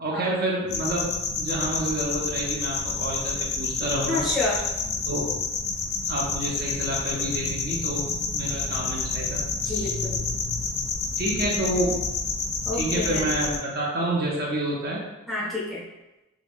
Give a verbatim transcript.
और खैर फिर मतलब जहाँ मुझे ज़रूरत रहेगी मैं आपको कॉल करके पूछता रहूँगा। श्योर। तो आप मुझे सही सलाह कर भी दे देंगी तो मेरा काम बन जाएगा। जी बिल्कुल। ठीक है तो ठीक है फिर मैं बताता हूँ जैसा भी होता है। हाँ ठीक है।